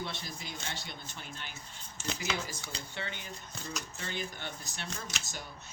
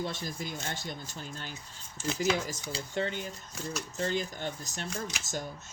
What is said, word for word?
watching this video actually on the twenty-ninth. The video is for the thirtieth through thirtieth of December, so